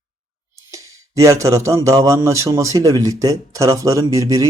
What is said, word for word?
Diğer taraftan davanın açılmasıyla birlikte tarafların birbiriyle